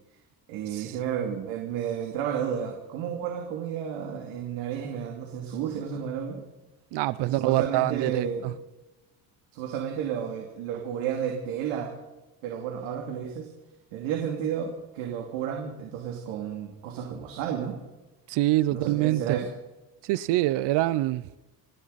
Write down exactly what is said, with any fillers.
Eh, se me, me, me entraba la duda, ¿cómo guardas comida en arena? ¿No se ensucia, no se mueve? No, pues Porque no lo guardaban directo. supuestamente, supuestamente lo, lo cubrían de tela, pero bueno, ahora que lo dices, tendría sentido que lo cubran entonces con cosas como sal, ¿no? Sí, No sé qué será totalmente. eso. Sí, sí, eran.